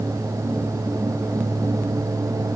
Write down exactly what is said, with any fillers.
(no speech)